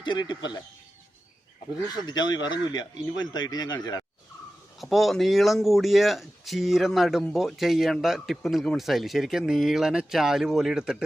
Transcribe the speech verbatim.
ചെറിയ ടിപ്പല്ലേ. അപ്പോൾ ഇത് ശ്രദ്ധിച്ചാൽ മതി, വേറെ ഒന്നുമില്ല. ഇനി വലുതായിട്ട് ഞാൻ കാണിച്ചു തരാം. അപ്പോൾ നീളം കൂടിയ ചീര നടുമ്പോൾ ചെയ്യേണ്ട ടിപ്പ് നിങ്ങൾക്ക് മനസ്സിലായില്ലേ? ശരിക്കും നീളനെ ചാല് പോലെ എടുത്തിട്ട്